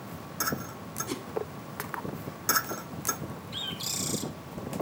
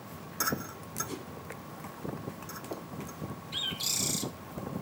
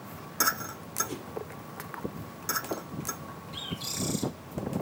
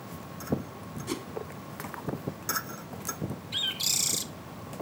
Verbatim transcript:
(no speech)